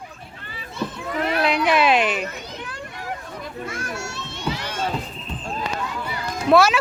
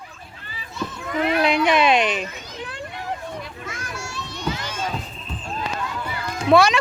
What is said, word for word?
Full enjoy. మోన